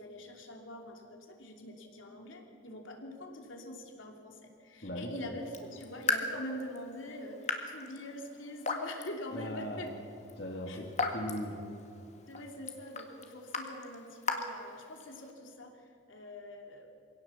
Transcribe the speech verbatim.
J'allais chercher à boire ou un truc comme ça, puis je lui dis: «Mais tu dis en anglais, ils vont pas comprendre de toute façon si tu parles français» Bah et il oui. avait fait, tu vois? Il avait quand même demandé, heu: «two beers please», tu vois? Quand même. Ah, tu avais un peu tenu Ouais, c'est ça, donc forcer quand même un petit peu, heu, je pense c'est surtout ça, heu